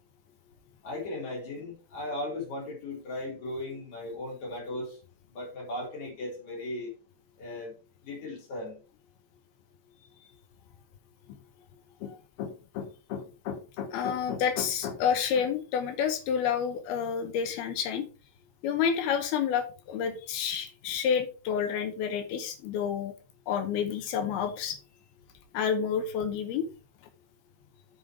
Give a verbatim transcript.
I can imagine. I always wanted to try growing my own tomatoes, but my balcony gets very uh, little sun. Uh, that's a shame. Tomatoes do love uh, their sunshine. You might have some luck with sh- shade tolerant varieties, though, or maybe some herbs are more forgiving.